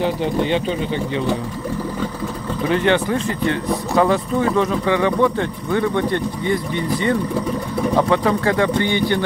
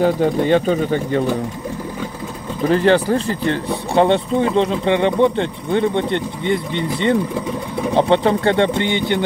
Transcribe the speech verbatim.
Да, да, да, я тоже так делаю. Друзья, слышите, холостую должен проработать, выработать весь бензин, а потом, когда приедете на